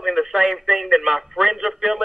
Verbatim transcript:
the same thing that my friends are feeling.